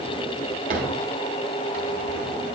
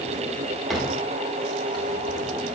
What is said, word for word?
(no speech)